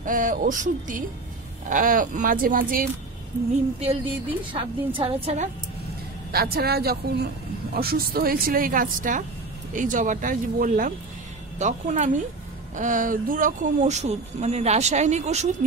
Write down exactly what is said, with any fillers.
ওষুধ দিই, মাঝে মাঝে নিম তেল দিয়ে দিই সাত দিন ছাড়া ছাড়া। তাছাড়া যখন অসুস্থ হয়েছিল এই গাছটা, এই জবাটা যে বললাম, তখন আমি দু রকম ওষুধ মানে রাসায়নিক ওষুধ